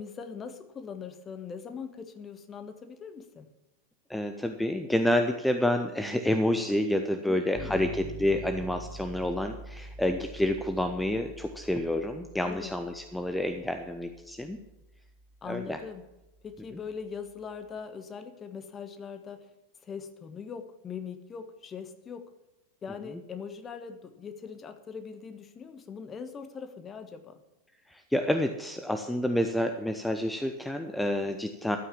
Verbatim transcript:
Mizahı nasıl kullanırsın? Ne zaman kaçınıyorsun? Anlatabilir misin? Eee, tabii. Genellikle ben emoji ya da böyle hareketli animasyonları olan, eee, GIF'leri kullanmayı çok seviyorum, yanlış Evet. anlaşılmaları engellemek için. Öyle. Anladım. Hı Peki, hı. böyle yazılarda, özellikle mesajlarda ses tonu yok, mimik yok, jest yok. Hı Yani hı. emojilerle do yeterince aktarabildiğini düşünüyor musun? Bunun en zor tarafı ne acaba? Ya, evet, aslında meza mesajlaşırken, eee, cidden